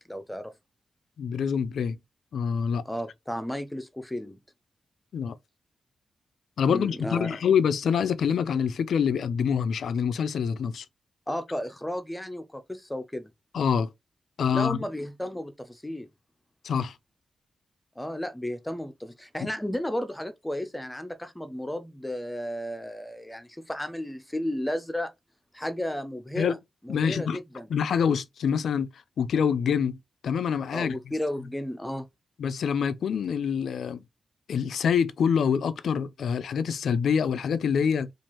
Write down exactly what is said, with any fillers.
لو تعرف. بريزون بريك آه لا. اه بتاع مايكل سكوفيلد. لا انا برضو مش مم، متابع آه, قوي، بس انا عايز اكلمك عن الفكره اللي بيقدموها مش عن المسلسل ذات نفسه. اه كاخراج يعني وكقصه وكده. اه, لا آه. هم بيهتموا بالتفاصيل. صح. اه لا بيهتموا بالتفاصيل. احنا عندنا برضو حاجات كويسه، يعني عندك احمد مراد، آه يعني شوف عامل الفيل الازرق، حاجه مبهره ماشي، مبهره جدا. ده حاجه وسط مثلا وكيرة والجن، تمام انا اه معاك، وكيرة والجن اه بس لما يكون ال- السيد كله او الاكتر آه، الحاجات السلبيه او الحاجات اللي هي